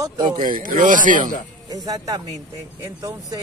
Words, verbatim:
Ok, ellos decían. Exactamente. Entonces...